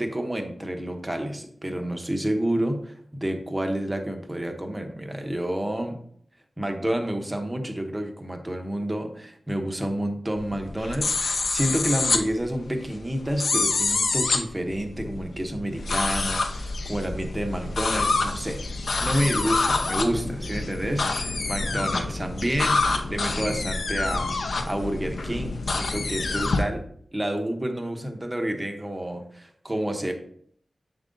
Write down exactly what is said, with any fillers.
como en tres locales, pero no estoy seguro de cuál es la que me podría comer. Mira, yo McDonald's me gusta mucho, yo creo que como a todo el mundo me gusta un montón McDonald's. Siento que las hamburguesas son pequeñitas, pero tienen un toque diferente, como el queso americano, como el ambiente de McDonald's, no sé, no me gusta, me gusta, ¿sí me entendés? McDonald's también, le meto bastante a, a Burger King, siento que es brutal. Las Whopper no me gustan tanto porque tienen como, como ese